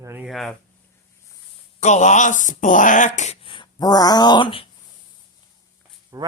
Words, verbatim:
And then you have gloss black, brown,